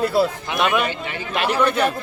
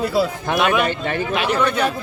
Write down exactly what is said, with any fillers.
Diary করেছেন?